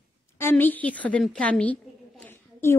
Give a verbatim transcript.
أمي كي تخدم كامي